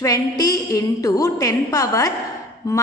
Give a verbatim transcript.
twenty into ten power